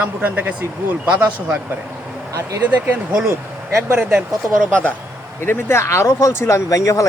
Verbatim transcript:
Rambutan দেখাচ্ছি গোল বাদা সহ একবারে। আর এটা দেখেন হলুদ একবারে, দেন কত বড় বাদা। এটার মধ্যে আরও ফল ছিল, আমি ভেঙে ফেলাই।